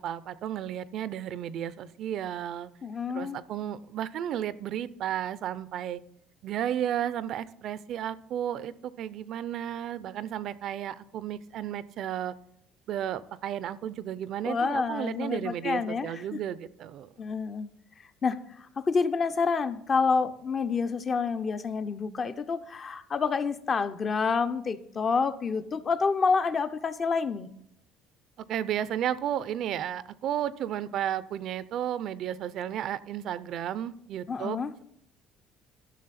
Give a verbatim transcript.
apa-apa tuh ngelihatnya dari media sosial, terus Mhm. aku bahkan ngelihat berita sampai gaya, sampai ekspresi aku itu kayak gimana, bahkan sampai kayak aku mix and match, eee, be pakaian aku juga gimana itu aku Wah, ngelihatnya sampai dari media pakaian ya? sosial juga gitu. Heeh. Nah, aku jadi penasaran, kalau media sosial yang biasanya dibuka itu tuh, apakah Instagram, TikTok, YouTube, atau malah ada aplikasi lain nih? Oke, biasanya aku ini ya, aku cuman pa punya itu media sosialnya, eee, Instagram, YouTube, Heeh.